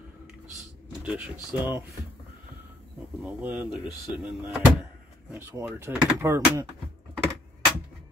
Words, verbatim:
dish itself. Open the lid, they're just sitting in there. Nice watertight compartment.